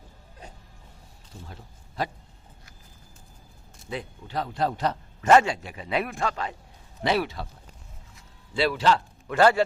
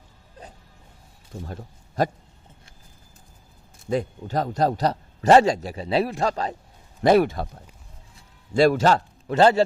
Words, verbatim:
तुम हटो, हट दे, उठा उठा उठा उठा, जा देखा नहीं उठा पाए, नहीं उठा पाए, ले उठा उठा।